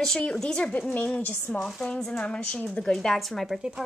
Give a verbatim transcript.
I'm going to show you, these are mainly just small things, and then I'm going to show you the goodie bags for my birthday party.